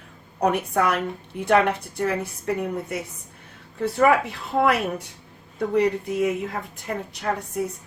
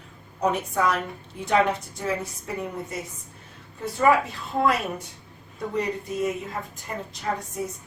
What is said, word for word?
on its own. You don't have to do any spinning with this, because right behind the Wheel of the Year you have a Ten of Chalices,